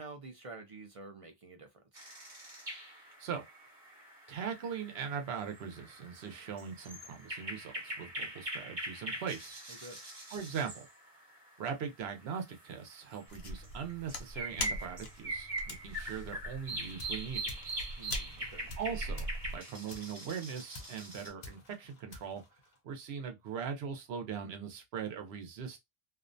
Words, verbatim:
now these strategies are making a difference. So, tackling antibiotic resistance is showing some promising results with local strategies in place. Okay. For example, rapid diagnostic tests help reduce unnecessary antibiotic use, making sure they're only used when needed. Okay. Also, by promoting awareness and better infection control, we're seeing a gradual slowdown in the spread of resist